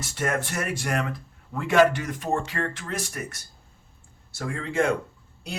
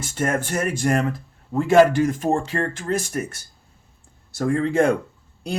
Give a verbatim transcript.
to have his head examined, we got to do the four characteristics. So here we go.